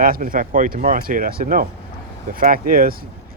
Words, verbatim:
Asked me if I call you tomorrow and say that. I said no. The fact is,